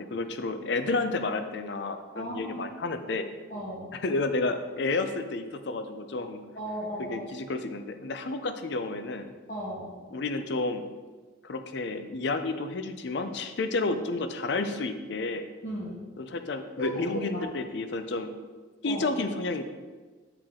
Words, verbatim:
그걸 주로 애들한테 말할 때나 그런 어. 얘기 많이 하는데 어. 내가 내가 애였을 때 있었어가지고 좀 어. 그게 기시걸 수 있는데 근데 한국 같은 경우에는 어. 우리는 좀 그렇게 이야기도 해주지만 실제로 좀 더 잘할 수 있게 음. 좀 살짝 왜 미국인들에 비해서는 좀 희적인 성향이